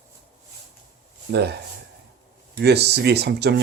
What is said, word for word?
네, 유에스비 삼 점 영